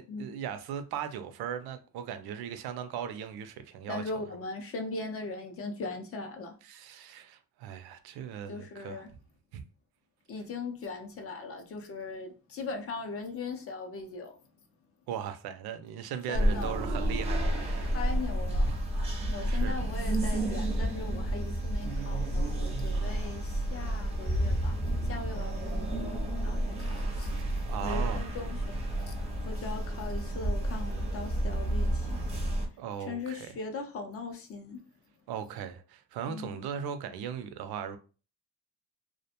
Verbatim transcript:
呃嗯。雅思八九分儿，那我感觉是一个相当高的英语水平要但是求，是吗？我们身边的人已经卷起来了，哎呀，这就个可，是已经卷起来了，就是基本上人均四 L B 九，哇塞，那您身边的真的，人都是很厉害的。太牛了。我现在是，我也在卷，但是我还一次没考呢，我准备下个月吧，下个月吧，然后去考，因为是哦中学，我只要考一次，我看我到 C L B 七，真是，OK 学的好闹心。OK，反正总的嗯。来说，我感觉英语的话，